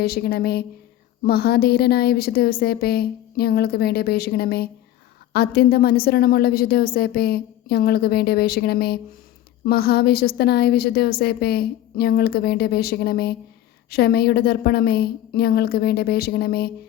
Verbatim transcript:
അപേക്ഷിക്കണമേ. മഹാധീരനായ വിശുദ്ധ യോസേപ്പേ, ഞങ്ങൾക്ക് വേണ്ടി അപേക്ഷിക്കണമേ. അത്യന്തം അനുസരണമുള്ള വിശുദ്ധ യോസേപ്പേ, ഞങ്ങൾക്ക് വേണ്ടി അപേക്ഷിക്കണമേ. മഹാവിശ്വസ്തനായ വിശുദ്ധ യോസേപ്പേ, ഞങ്ങൾക്ക് വേണ്ടി അപേക്ഷിക്കണമേ. ക്ഷമയുടെ ദർപ്പണമേ, ഞങ്ങൾക്ക് വേണ്ടി അപേക്ഷിക്കണമേ.